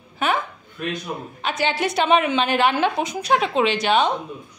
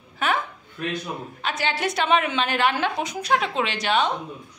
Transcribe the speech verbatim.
হ্যাঁ ফ্রেশ হবে। আচ্ছা অ্যাটলিস্ট আমার মানে রান্নার প্রশংসাটা করে যাও।